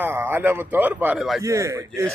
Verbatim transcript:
I never thought about it like yeah, that. But yeah,